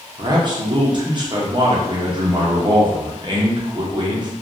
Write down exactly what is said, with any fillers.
Perhaps a little too spasmodically, I drew my revolver, aimed quickly,